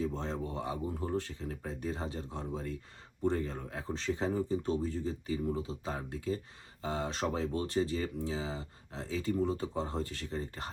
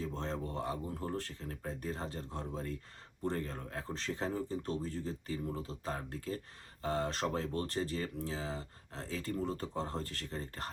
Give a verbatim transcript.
যে ভয়াবহ আগুন হলো সেখানে প্রায় দেড় হাজার ঘরবাড়ি পুড়ে গেল। এখন সেখানেও কিন্তু অভিযোগের তীর মূলত তার দিকে। সবাই বলছে যে এটি মূলত করা হয়েছে সেখানে একটি